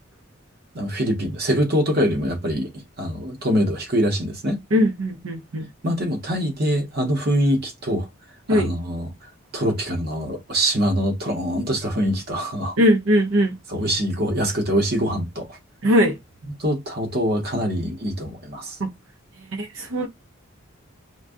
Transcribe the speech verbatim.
あのフィリピンのセブ島とかよりもやっぱりあの透明度は低いらしいんですね。うん、うん、うん、うん。まあでもタイであの雰囲気と、あはい。の、トロピカルの島のトローンとした雰囲気と、うん、うん、うそう、美味しいご、安くて美味しいご飯と、ん。はい。と、タオ島はかなりいいと思います。あ、えーそう